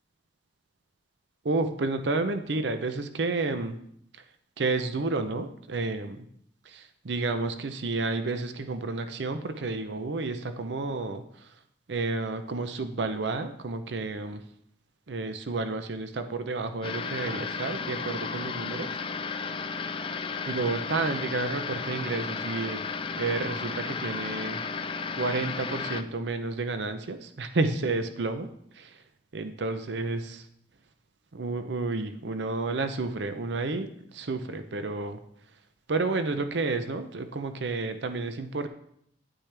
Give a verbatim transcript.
Uf, pues no te voy a mentir, hay veces que, mm, que es duro, ¿no? Eh, digamos que sí, hay veces que compro una acción porque digo, uy, está como, eh, como subvaluada, como que mm, eh, su valuación está por debajo de lo que debería estar, de acuerdo con los números. Y luego tan llega el reporte de ingresos y eh, resulta que tiene cuarenta por ciento menos de ganancias y se desploma. Entonces... u- Uy, uno la sufre, uno ahí sufre, pero, pero bueno, es lo que es, ¿no? Como que también es importante.